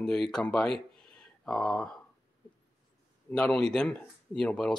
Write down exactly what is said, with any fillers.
they come by, uh, not only them, you know, but also